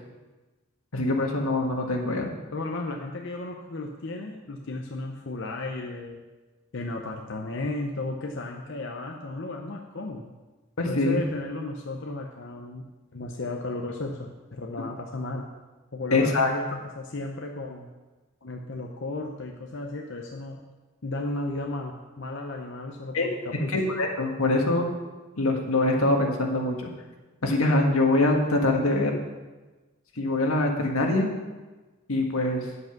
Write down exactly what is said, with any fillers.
Así que por eso no, no lo tengo ya. Por lo menos la gente que yo conozco que los tiene, los tiene son en full aire, en apartamentos, porque saben que allá van a estar en un lugar más cómodo. Pues sí. Entonces, tenerlo nosotros acá demasiado caluroso, eso, eso no va a pasar mal. O por lo menos Exacto. pasa siempre con, con el pelo corto y cosas así, entonces eso no da una vida mal, mala al animal solo por Eh, Es que capricho. por eso, por eso lo, lo he estado pensando mucho. Así que ajá, yo voy a tratar de ver si voy a la veterinaria y pues